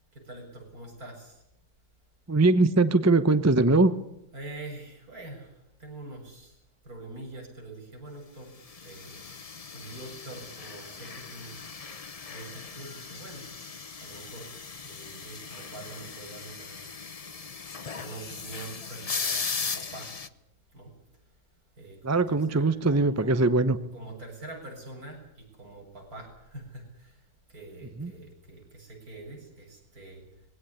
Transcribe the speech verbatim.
¿Qué tal, Héctor? ¿Cómo estás? Muy bien, Cristian, ¿tú qué me cuentas de nuevo? Eh, bueno, tengo unos problemillas, pero dije, bueno, Héctor, eh, yo, Héctor, eh, sé que tienes esa actitud, dije, bueno, a lo mejor eh, mi papá me puede dar una, una opinión personal a mi papá, ¿no? Eh, como Claro, con mucho tercera, gusto, dime para qué soy bueno. como tercera persona y como papá que, Ujú. que, que, que sé que eres, este,